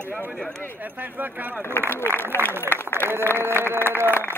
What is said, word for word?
Era, era, era.